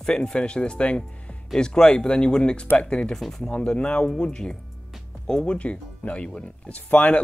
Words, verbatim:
fit and finish of this thing is great, but then you wouldn't expect any different from Honda now, would you? Or would you? No, you wouldn't. It's fine at